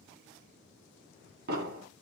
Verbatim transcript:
(no speech)